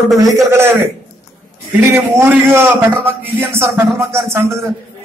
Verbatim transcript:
vehicle ಗಳೇ ಇಡೀ ನಿಮ್ ಊರಿಗೂ petrol bunk ಇದೆಯನ್ sir, petrol bunk